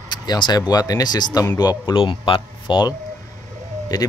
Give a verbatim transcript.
Yang saya buat ini sistem dua puluh empat volt. Jadi